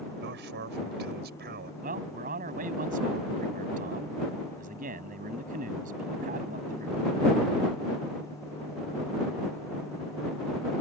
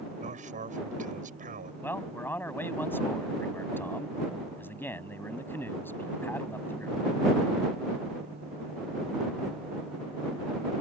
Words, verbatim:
not far from Tennant's Pallet. Well, we're on our way once more, remarked Tom, as again they were in the canoes being paddled up the river.